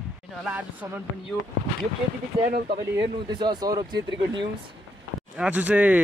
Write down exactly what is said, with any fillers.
हैन होला आजसम्म पनि यो यो केटिभी च्यानल तपाईले हेर्नु हुँदैछ सौरभ छेत्रीको न्यूज। आज चाहिँ